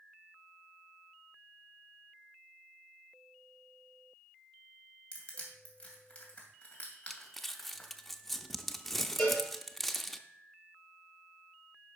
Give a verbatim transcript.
(no speech)